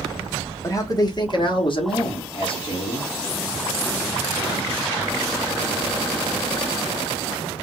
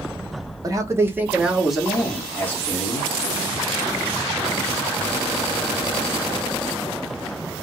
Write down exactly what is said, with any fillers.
But how could they think an owl was a man? Asked Jane.